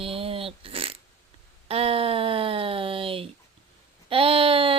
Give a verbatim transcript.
Ay. Ay.